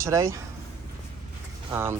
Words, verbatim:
today. Um,